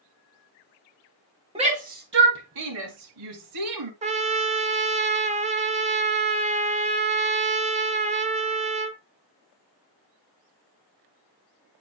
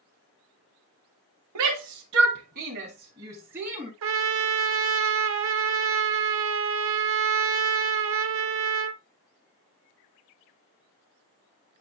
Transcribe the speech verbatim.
Mister Penis, you seem...